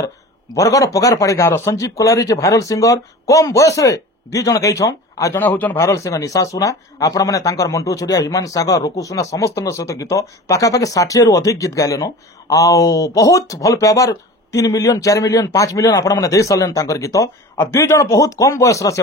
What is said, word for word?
बरगढ़ पगारपाड़ी गाँव संजीव कोलारी जे viral singer कम बयस रे दुई जन गाइछन आ जने होचन भाइरल सिंगर निशा सुना आपण माने तांकर मंटू छुड़िया हिमान सागर रुकु सुना समस्त सहित गीत पाखापाखि षाठी रु अधिक गीत गायलेन आ बहुत भल पाइबार तीन मिलियन चार मिलियन पांच मिलियन आपण माने दे सारलेन तांकर गीत आ दुई जन बहुत कम बयस